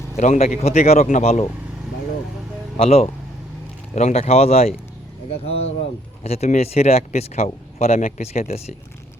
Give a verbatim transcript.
রংটা কি ক্ষতিকারক না ভালো? ভালো। ভালো? রংটা খাওয়া যায়? এটা খাওয়া রং। আচ্ছা তুমি ছিঁড়ে এক পিস খাও, পরে আমি এক পিস খাইতেছি।